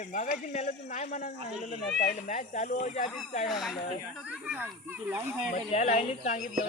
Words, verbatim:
मगाची मेला तर नाही म्हणा सांगितलेलं नाही, पहिलं मॅच चालू व्हायच्या आधीच काय म्हणलं, त्या लाईनीत सांगितलं.